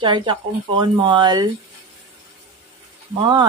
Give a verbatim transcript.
charge akong phone, mall. Mall.